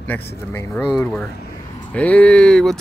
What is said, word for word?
next to the main road where, hey, what's